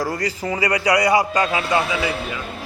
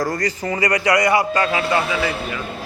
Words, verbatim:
ਕਰੂਗੀ। ਸੂਣ ਦੇ ਵਿੱਚ ਵਾਲੇ ਹਫ਼ਤਾ ਖੰਡ ਦਸ ਦਿਨ ਲੈਂਦੀ ਆ।